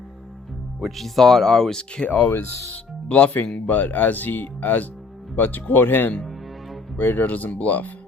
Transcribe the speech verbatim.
which he thought I was ki- I was bluffing, but as he as but to quote him, Radar doesn't bluff.